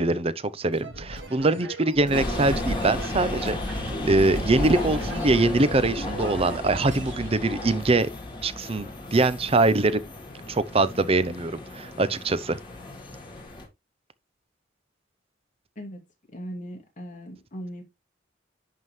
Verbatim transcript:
de çok severim. Bunların hiçbiri gelenekselci değil. Ben sadece e, yenilik olsun diye yenilik arayışında olan, "Ay, hadi bugün de bir imge çıksın" diyen şairleri çok fazla beğenemiyorum açıkçası. Evet, yani, eee, anlayıp